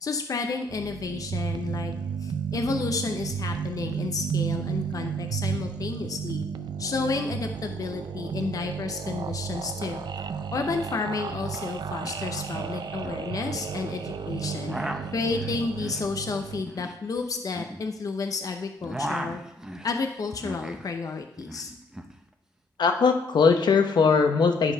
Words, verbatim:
So spreading innovation, like evolution is happening in scale and context simultaneously, showing adaptability in diverse conditions too. Urban farming also fosters public awareness and education, creating the social feedback loops that influence agriculture, agricultural priorities. Aquaculture for multi